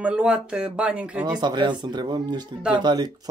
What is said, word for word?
Am luat bani în credit. Asta vreau să întrebăm niște da. detalii